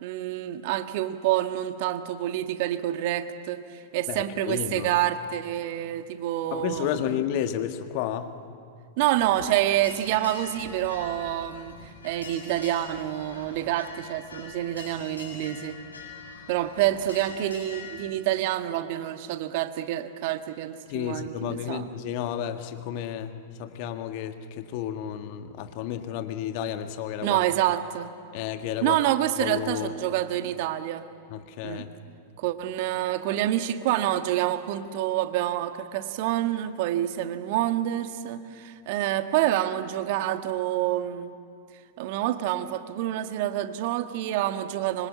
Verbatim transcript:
mh, anche un po' non tanto politically correct, e Beh, sempre queste carino. carte Ma questo però tipo... sono in inglese, questo qua? No, no, cioè, si chiama così, però mh, è in italiano, le carte, cioè, sono sia in italiano che in inglese. Però penso che anche in, in italiano lo abbiano lasciato Cards Aga- Cards Against Sì, sì, Humanity, mi probabilmente sa. sì, no, vabbè, siccome sappiamo che, che tu non- attualmente non abiti in Italia, pensavo che era No, qualcosa, esatto. eh, che era No, no, qualcosa questo in realtà ci ho solo... giocato in Italia. Ok, Mm. Con, eh, con gli amici qua, no, giochiamo appunto, abbiamo a Carcassonne, poi Seven Wonders, eh, poi avevamo giocato, mm, una volta avevamo fatto pure una serata a giochi, avevamo giocato a